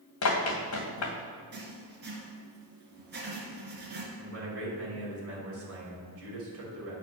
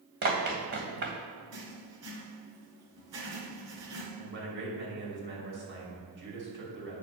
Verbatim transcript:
When a great many of his men were slain, Judas took the rest.